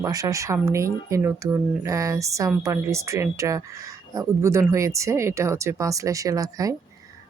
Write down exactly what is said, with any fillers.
বাসার সামনেই এই নতুন সাম্পান রেস্টুরেন্টটা উদ্বোধন হয়েছে। এটা হচ্ছে পাঁচলাইশ এলাকায়।